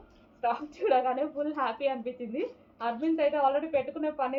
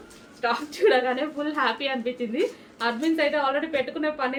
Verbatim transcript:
Stock చూడగానే full happy అనిపించింది. Admins అయితే ఆల్రెడీ పెట్టుకునే పని